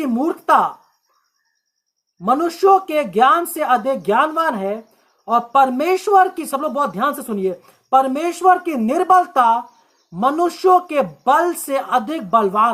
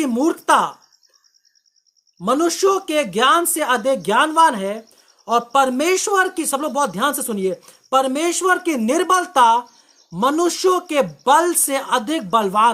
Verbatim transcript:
मूर्खता मनुष्यों के ज्ञान से अधिक ज्ञानवान है और परमेश्वर की, सब लोग बहुत ध्यान से सुनिए, परमेश्वर की निर्बलता मनुष्यों के बल से अधिक बलवान